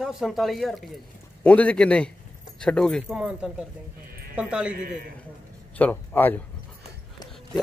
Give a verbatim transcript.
सैंताली हज़ार रुपया जी। ਉਹਦੇ ਚ ਕਿੰਨੇ ਛੱਡੋਗੇ? ਮਾਨਤਾਨ ਕਰ ਦੇंगे पैंतालीस ਦੀ ਦੇ ਦੇंगे। चलो आ जाओ।